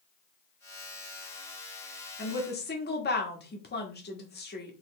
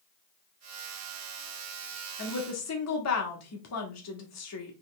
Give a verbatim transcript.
And with a single bound, he plunged into the street.